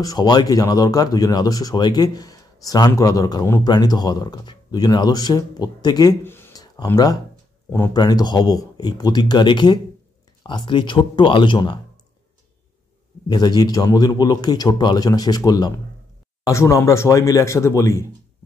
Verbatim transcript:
সবাইকে জানা দরকার, দুজনের আদর্শে সবাইকে স্নান করা দরকার, অনুপ্রাণিত হওয়া দরকার। দুজনের আদর্শে প্রত্যেকে আমরা অনুপ্রাণিত হব, এই প্রতিজ্ঞা রেখে আজকের এই ছোট্ট আলোচনা, নেতাজির জন্মদিন উপলক্ষে এই ছোট্ট আলোচনা শেষ করলাম। আসুন আমরা সবাই মিলে একসাথে বলি,